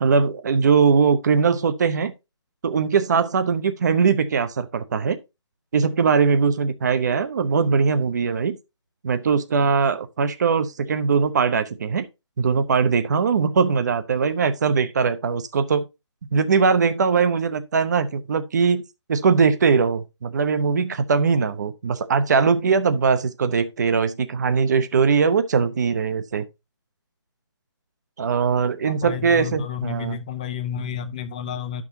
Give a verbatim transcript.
मतलब जो वो क्रिमिनल्स होते हैं, तो उनके साथ-साथ उनकी फैमिली पे क्या असर पड़ता है, ये सब के बारे में भी उसमें दिखाया गया है और बहुत बढ़िया मूवी है भाई। मैं तो उसका फर्स्ट और सेकंड दोनों पार्ट आ चुके हैं, दोनों पार्ट देखा हूँ, बहुत मज़ा आता है भाई, मैं अक्सर देखता रहता हूँ उसको तो। जितनी बार देखता हूँ भाई मुझे लगता है ना कि मतलब कि इसको देखते ही रहो, मतलब ये मूवी खत्म ही ना हो। बस आज चालू किया तो बस इसको देखते ही रहो, इसकी कहानी जो स्टोरी है वो चलती ही रहे ऐसे। और इन सब भाई के जरूर ऐसे जरूर मैं भी हाँ। देखूंगा ये मूवी आपने बोला होगा।